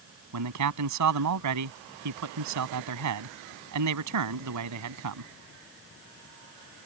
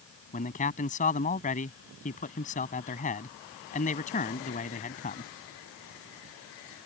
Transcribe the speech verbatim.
When the captain saw them all ready, he put himself at their head, and they returned the way they had come.